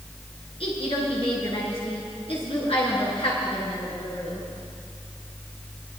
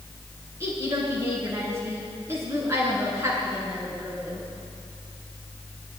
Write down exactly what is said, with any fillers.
If you don't behave, Your Majesty, this blue iron will have to be another blue.